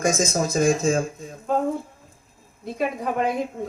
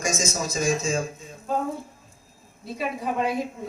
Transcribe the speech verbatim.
कैसे सोच रहे थे अब? बहुत विकट घबराहट